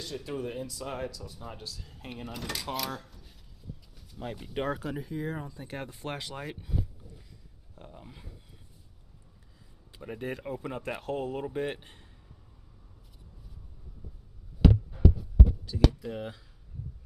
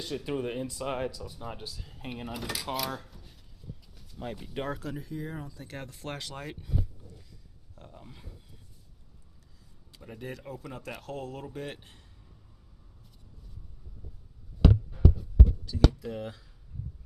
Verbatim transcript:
push it through the inside so it's not just hanging under the car. Might be dark under here. I don't think I have the flashlight. Um, but I did open up that hole a little bit to get the